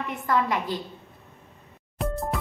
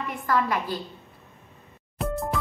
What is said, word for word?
cortisol là gì?